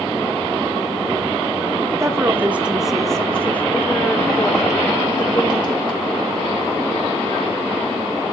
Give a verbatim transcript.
Several instances of the February War have been documented.